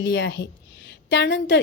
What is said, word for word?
आहे. त्यानंतर